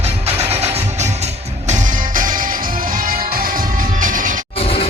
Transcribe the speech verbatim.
(no speech)